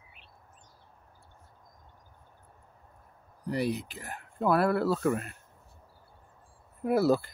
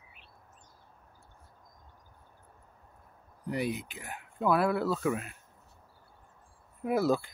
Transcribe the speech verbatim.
There you go. Go on, have a little look around. Have a little look.